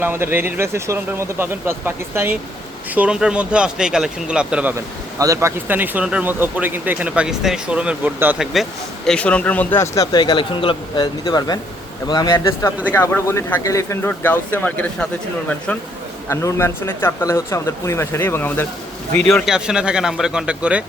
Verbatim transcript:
আমাদের রেডি ড্রেসের শোরুমটার মধ্যে পাবেন, প্লাস পাকিস্তানি শোরুমটার মধ্যে আসলে এই কালেকশনগুলো আপনারা পাবেন। আমাদের পাকিস্তানি শোরুমটার মধ্যে ওপরে কিন্তু এখানে পাকিস্তানি শোরুমের বোর্ড দেওয়া থাকবে, এই শোরুমটার মধ্যে আসলে আপনারা এই কালেকশনগুলো নিতে পারবেন। এবং আমি অ্যাড্রেসটা আপনাদেরকে আবারও বলি, ঢাকা এলিফ্যান্ট রোড গাউসিয়া মার্কেটের সাথে হচ্ছে নূর ম্যানশন, আর নূর ম্যানশনের চারতলায় হচ্ছে আমাদের পূর্ণিমা শাড়ি। এবং আমাদের ভিডিওর ক্যাপশনে থাকা নাম্বারে কন্ট্যাক্ট করে